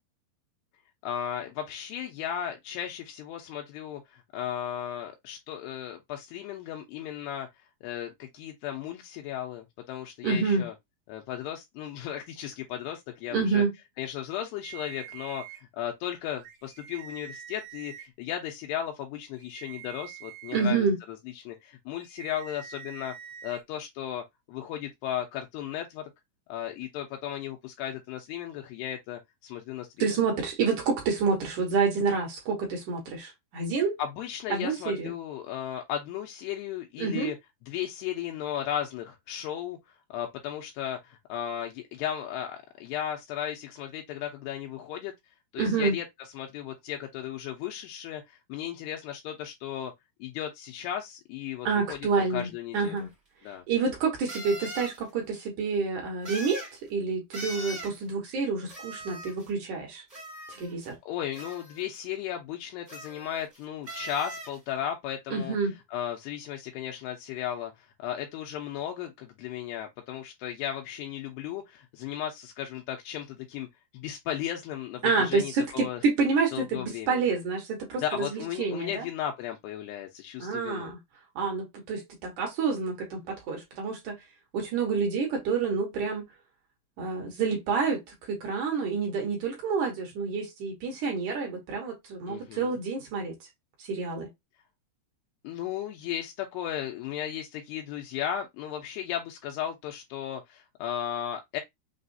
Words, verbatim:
А, вообще, я чаще всего смотрю, а, что, э, по стримингам именно, э, какие-то мультсериалы, потому что я Мгм. еще, э, подрост ну, практически подросток. Я уже, Мгм. конечно, взрослый человек, но, а, только поступил в университет, и я до сериалов обычных еще не дорос. Вот мне Мгм. нравятся различные мультсериалы, особенно, э, то, что выходит по Cartoon Network, а, и то потом они выпускают это на стримингах, и я это смотрю на Ты стримингах. смотришь. И вот скока ты смотришь вот за один раз? Скока ты смотришь? один? Обычно я одну серию? смотрю, а, одну серию Мгм. или две серии, но разных шоу, а, потому что, а, я я, а, я стараюсь их смотреть тогда, когда они выходят. То есть я Мгм. редко смотрю вот те, которые уже вышедшие. Мне интересно что-то, что идет сейчас и вот А, выходит там актуально. каждую Ага. неделю. Да. И вот как ты себе ты ставишь какой-то себе, а, лимит или тебе уже после двух серий уже скучно, ты выключаешь телевизор? Ой, ну, две серии обычно это занимает, ну, час-полтора, поэтому, Мгм. а, в зависимости, конечно, от сериала, а, это уже много, как для меня, потому что я вообще не люблю заниматься, скажем так, чем-то таким бесполезным на А, то есть протяжении всё-таки такого ты понимаешь, что это долгого времени. бесполезно, что это Да, просто вот у меня у развлечение, меня да? вина прям появляется, чувство вины. А, а, ну, п то есть ты так осознанно к этому подходишь, потому что очень много людей, которые, ну, прям, а, залипают к экрану, и не да не только молодежь, но есть и пенсионеры, вот прям вот могут целый Мгм. день смотреть сериалы. Ну, есть такое. У меня есть такие друзья. Ну, вообще, я бы сказал то, что, а, э